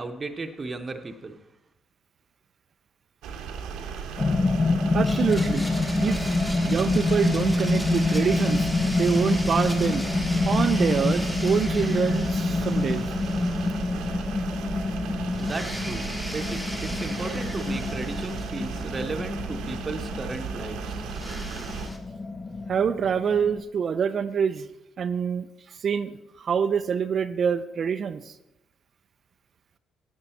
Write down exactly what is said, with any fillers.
outdated to younger people. Absolutely. If young people don't connect with traditions, they won't pass them on their own children someday. That's true. It, it's important to make traditions feel relevant to people's current lives. Have you traveled to other countries and seen how they celebrate their traditions?